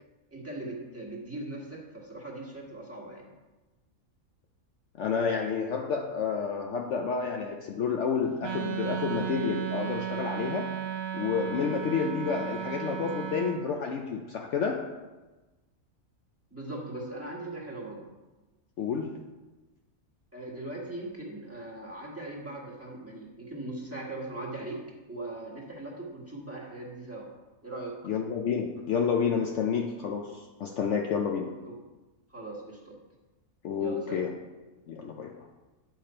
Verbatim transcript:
انت اللي بت... بتدير نفسك، فبصراحه دي شويه بتبقى صعبه يعني. انا يعني هبدا آه هبدا بقى يعني اكسبلور الاول، اخد اخد ماتيريال اقدر اشتغل عليها، ومن الماتيريال دي بقى الحاجات اللي هتقف قدامي هروح على اليوتيوب، صح كده؟ بالظبط. بس انا عندي فكره حلوه برضو. قول. آه، دلوقتي يمكن آه، اعدي عليك بعد فاهم يعني، يمكن نص ساعه كده مثلا اعدي عليك ونفتح اللابتوب ونشوف بقى الحاجات دي سوا. ايه رايك؟ يلا بينا يلا بينا، مستنيك، خلاص هستناك، يلا بينا. أوك- خلاص قشطات. يلا اوكي. سلام. يلا باي باي.